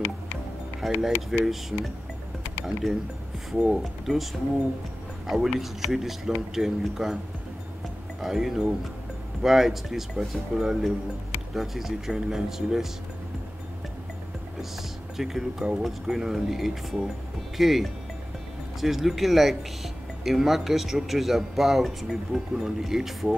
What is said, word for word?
highlight very soon. And then for those who are willing to trade this long term, you can uh, you know buy at this particular level, that is the trend line. So let's let's take a look at what's going on on the H four. Okay, so it's looking like a market structure is about to be broken on the H four.